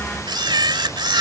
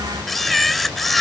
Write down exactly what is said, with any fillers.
(no speech)